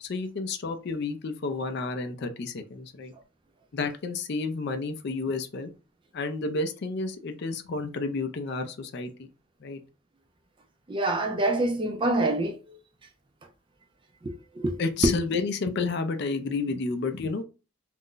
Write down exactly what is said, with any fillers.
So you can stop your vehicle for one hour and thirty seconds, right? That can save money for you as well. And the best thing is it is contributing our society, right? Yeah, and that's a simple habit. It's a very simple habit, I agree with you, but you know,